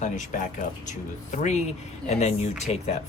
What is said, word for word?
replenish back up to three, yes. and then you take that